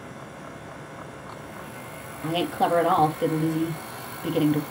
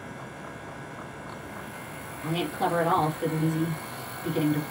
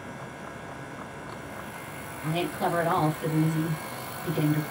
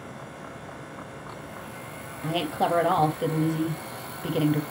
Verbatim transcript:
I ain't clever at all, fiddly-easy beginning to